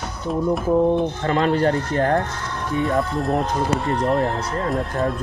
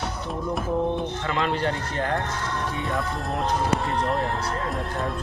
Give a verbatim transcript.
तो उन लोग को फरमान भी जारी किया है कि आप लोग गाँव छोड़ करके जाओ यहाँ से, अन्यथा